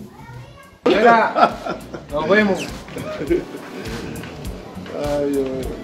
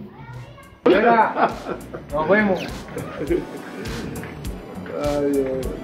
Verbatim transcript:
Venga, nos vemos. Ay, ay.